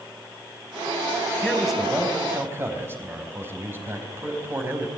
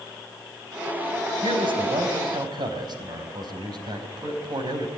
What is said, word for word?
Careless with weather, tell cut estimate, close the loose pack, put it, pour it out